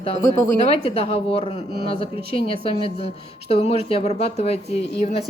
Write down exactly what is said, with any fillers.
Ви повинні... Давайте договор на заключение с вами, что вы можете обрабатывать и вносить